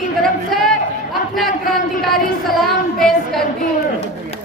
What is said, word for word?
की तरफ से अपना क्रांतिकारी सलाम पेश करती हूँ।